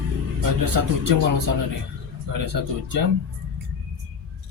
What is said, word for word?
ada satu jam kalau salah deh, ada satu jam